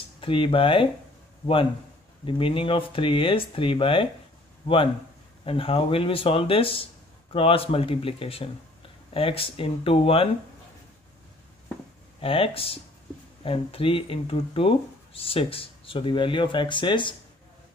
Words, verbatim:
three by one. The meaning of three is three by one. And how will we solve this? Cross multiplication. X into one, x, and three into two, six. So the value of x is